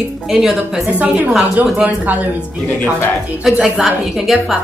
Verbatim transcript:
any other person. There's something when you don't burn calories being a couch potato. Exactly, you can get fat.